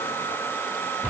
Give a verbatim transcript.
(no speech)